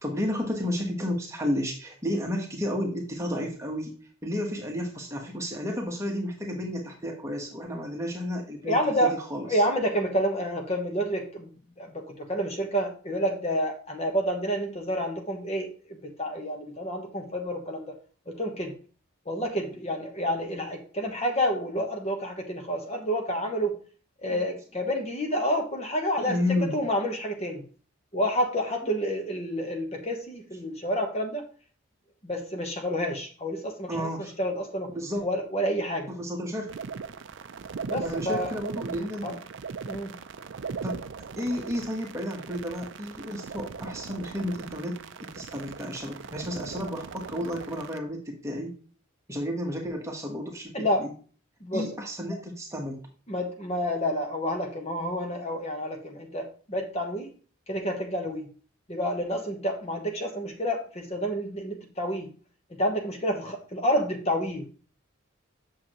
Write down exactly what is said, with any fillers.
طب ليه لغاية دلوقتي المشاكل دي ما بتتحلش؟ ليه أماكن كتير أوي النت فيها ضعيف أوي؟ ليه ما فيش ألياف بص على فكرة بُص الألياف البصرية دي محتاجة بنية تحتية كويسة، وإحنا ما عندناش هنا يا البنية عم التحتية دي ده يا عم خالص. ده كان بيكلم أنا كان دلوقتي بك- ب- كنت بكلم الشركة بيقول لك ده أنا برضه عندنا النت ظاهر عندكم إيه بتاع يعني بيتعمل عندكم فايبر والكلام ده. قلت لهم كده والله كده يعني يعني الع- الكلام حاجة والأرض الواقع حاجة تاني خالص. أرض الواقع عملوا آه، كابين جديدة أه كل حاجة عليها سكته وما إمم. عملوش حاجة تاني. وحطوا حطوا ال- ال- البكاسي في الشوارع والكلام ده بس ما اشتغلوهاش او لسه اصلا ما فيش حاجه آه، اسمها اشتغلت اصلا بالضبط، ولا, ولا اي حاجه بالضبط أنا شايف بس أنا ف شايف كده برضه لإن اه مم. طب إيه إيه طيب بعيد عن كل ده بقى إيه يا اسطى أحسن خدمة إنترنت أنت استعملتها عشان بحيث مثلًا أصل أنا بافكر أقول طيب طب أنا هاغيّر النت بتاعي مش عاجبني المشاكل اللي بتحصل برضه في شركتي دي، لا بص إيه أحسن نت أنت استعملته؟ ما, ما لا لا هو هقول لك ما هو هو انا أو يعني هقول لك انت بعدت عن وي كده كده هترجع لوي. ليه بقى؟ لان اصلا انت ما عندكش اصلا مشكله في استخدام النت النت بتاع وي. انت عندك مشكله في, الخ... في الارض بتاع وي.